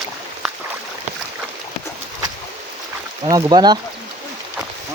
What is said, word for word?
Mga guba na.